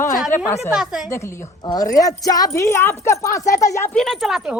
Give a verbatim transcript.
हाँ, पास है। पास है देख लियो। अरे चाबी आपके पास है तो आप ही नहीं चलाते हो।